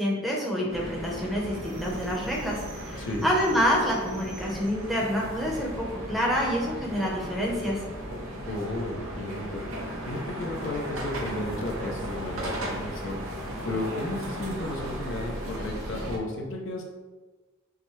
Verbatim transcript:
o interpretaciones distintas de las reglas. Sí. Además, la comunicación interna puede ser poco clara y eso genera diferencias. Pero